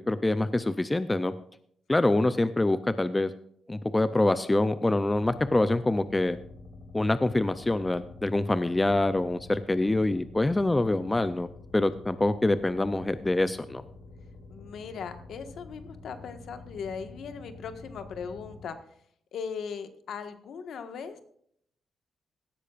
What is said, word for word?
Creo que ya es más que suficiente, ¿no? Claro, uno siempre busca tal vez un poco de aprobación, bueno, no más que aprobación, como que una confirmación, ¿verdad? De algún familiar o un ser querido y pues eso no lo veo mal, ¿no? Pero tampoco que dependamos de de eso, ¿no? Mira, eso mismo estaba pensando y de ahí viene mi próxima pregunta. Eh, ¿alguna vez